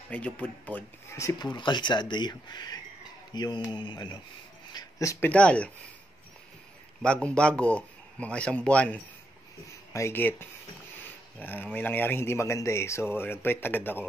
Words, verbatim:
medyo pudpod kasi puro kalsada yung yung ano. Tapos pedal, bagong bago, mga isang buwan mahigit. Uh, may nangyaring hindi maganda eh, so nagpalit agad ako.